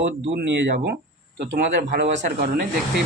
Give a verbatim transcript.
বহুত দূর নিয়ে যাব। তো তোমাদের ভালোবাসার কারণে দেখতেই